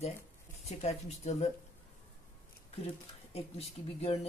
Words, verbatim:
de çiçek açmış dalı kırıp ekmiş gibi görünüyor.